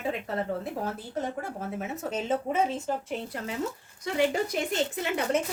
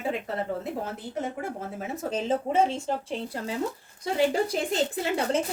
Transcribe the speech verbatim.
Red కలర్లో ఉంది, బాగుంది. ఈ కలర్ కూడా బాగుంది మేడం. సో ఎల్లో కూడా రీస్టాక్ చేయించాం మేము. సో రెడ్ వచ్చేసి ఎక్సలెంట్ డబుల్ ఎక్స్